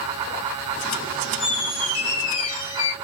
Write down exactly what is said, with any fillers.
(no speech)